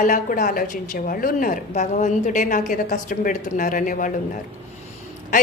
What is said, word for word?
అలా కూడా ఆలోచించే వాళ్ళు ఉన్నారు. భగవంతుడే నాకేదో కష్టం పెడుతున్నారు అనేవాళ్ళు ఉన్నారు.